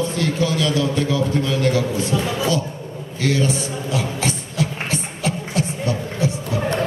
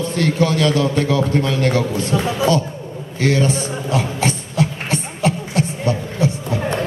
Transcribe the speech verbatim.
i konia do tego optymalnego kursu. O! I raz, a, a, a, a, a, a, a, a.